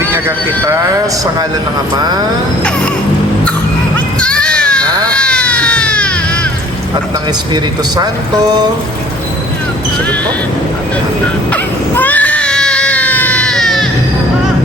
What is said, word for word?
Binyagan kita sa ngalan ng Ama at ng Espiritu Santo. Sagot po.